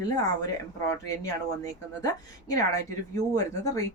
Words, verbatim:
ആ ഒരു എംബ്രോയിഡറി തന്നെയാണ് വന്നേക്കുന്നത്. ഇങ്ങനെയാണ് അതിൻ്റെ ഒരു വ്യൂ വരുന്നത്. റേറ്റ്